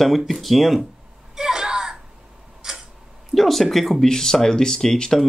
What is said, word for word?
é muito pequeno. E eu não sei porque que o bicho saiu do skate também.